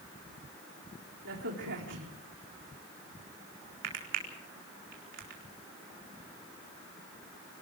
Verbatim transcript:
Knuckle cracking.